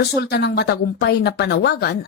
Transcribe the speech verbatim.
resulta ng matagumpay na panawagan